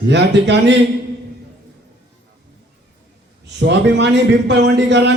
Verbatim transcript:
या ठिकाणी स्वाभिमानी पिंपळवंडीकरांनी